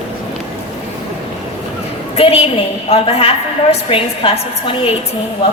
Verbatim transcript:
Good evening. On behalf of North Springs Class of twenty eighteen, welcome